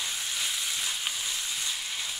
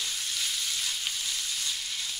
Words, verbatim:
(no speech)